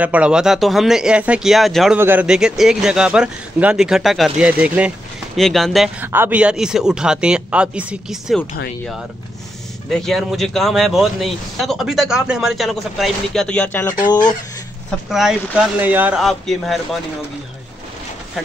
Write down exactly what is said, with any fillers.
पड़ा हुआ था, तो हमने ऐसा किया, झाड़ू वगैरह देके एक जगह पर गंद इकट्ठा कर दिया है। देख लें ये गंद है। अब यार इसे उठाते हैं। अब इसे किससे उठाएं यार, देखिए यार मुझे काम है बहुत नहीं। तो अभी तक आपने हमारे चैनल को सब्सक्राइब नहीं किया तो यार चैनल को सब्सक्राइब कर ले यार, आपकी मेहरबानी होगी।